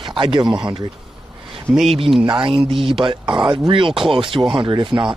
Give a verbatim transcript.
I'd give him one hundred. Maybe ninety, but uh, real close to one hundred if not.